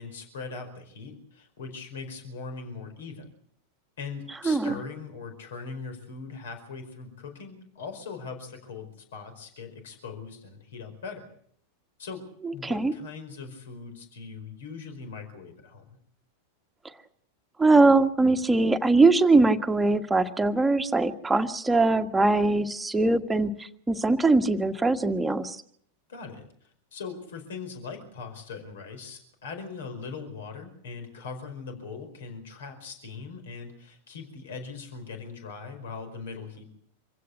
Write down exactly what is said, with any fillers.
and spread out the heat, which makes warming more even. And Huh. stirring or turning your food halfway through cooking also helps the cold spots get exposed and heat up better. So, what Okay. kinds of foods do you usually microwave at home? Well, let me see. I usually microwave leftovers like pasta, rice, soup, and, and sometimes even frozen meals. Got it. So, for things like pasta and rice, adding a little water and covering the bowl can trap steam and keep the edges from getting dry while the middle heat.